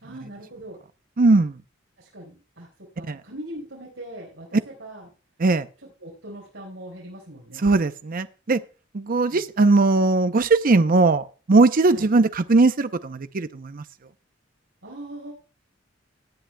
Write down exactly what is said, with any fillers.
ああ、なるほど。うん。確かに。あ、そっか。ええ。紙に留めて渡え、せば、ええ。ちょっと夫の負担も減りますもんね。そうですね。で、ごじしあの、ご主人も、もう一度はい。自分で確認することができると思いますよ。ああ。